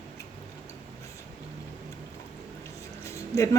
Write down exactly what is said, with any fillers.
เด็ดมา